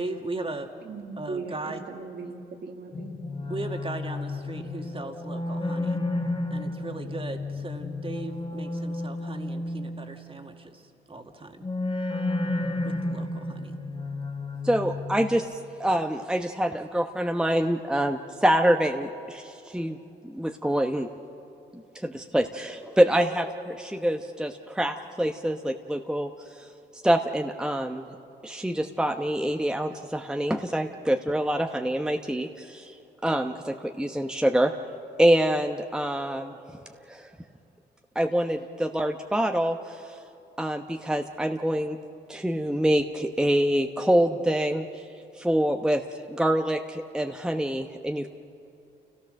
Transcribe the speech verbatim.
We have a, a guy. We have a guy down the street who sells local honey, and it's really good. So Dave makes himself honey and peanut butter sandwiches all the time with the local honey. So I just, um, I just had a girlfriend of mine um, Saturday. She was going to this place, but I have her. She goes does craft places like local stuff, and um. She just bought me eighty ounces of honey because I go through a lot of honey in my tea because um, I quit using sugar. And um, I wanted the large bottle um, because I'm going to make a cold thing for with garlic and honey, and you